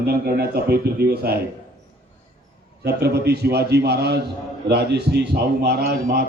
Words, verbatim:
वंदन करण्याचा पवित्र दिवस आहे। छत्रपती शिवाजी महाराज, राजश्री शाहू महाराज,